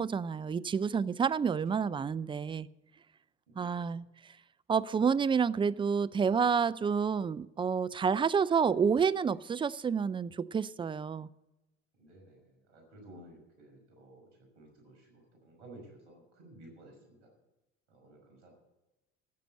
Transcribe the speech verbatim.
거잖아요. 이 지구상에 사람이 얼마나 많은데. 아. 어 부모님이랑 그래도 대화 좀 어 잘하셔서 오해는 없으셨으면은 좋겠어요. 네네. 아 그래도 오늘 이렇게 어 제 고민 들어 주시고 또 공감해 주셔서 큰 위로가 됐습니다. 아 오늘 감사합니다.